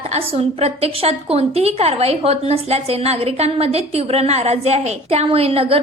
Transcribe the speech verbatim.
असून प्रत्यक्षात कोणतीही कारवाई होत नसल्याचे नागरिकांमध्ये तीव्र नाराजी आहे। त्यामुळे नगर